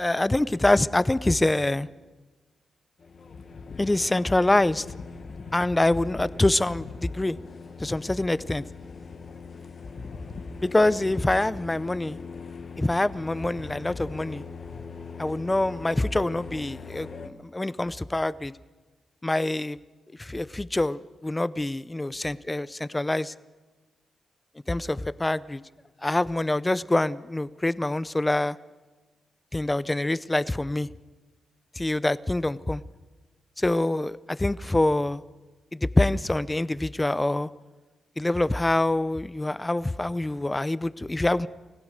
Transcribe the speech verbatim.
Uh, I think it has. I think it's a. It is centralized, and I would not, to some degree, to some certain extent. Because if I have my money, if I have my money, like a lot of money, I would know my future will not be. Uh, when it comes to power grid, my f- future will not be, you know, cent- uh, centralized in terms of a power grid. I have money. I'll just go and, you know, create my own solar thing that will generate light for me till that kingdom come. So I think for it depends on the individual or the level of how you are how, how you are able to. If you have